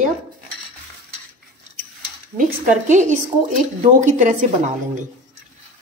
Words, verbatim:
अब मिक्स करके इसको एक डो की तरह से बना लेंगे।